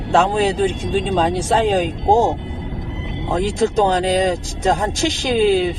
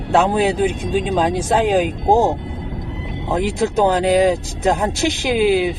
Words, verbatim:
나무에도 이렇게 눈이 많이 쌓여 있고 어, 이틀 동안에 진짜 한 칠십